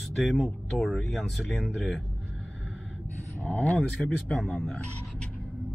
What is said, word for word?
Det är motor, encylindrig. Ja, det ska bli spännande.